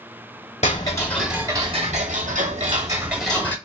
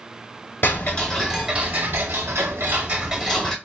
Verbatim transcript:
(no speech)